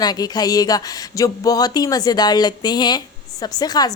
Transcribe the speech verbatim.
बना के खाइएगा जो बहुत ही मज़ेदार लगते हैं। सबसे ख़ास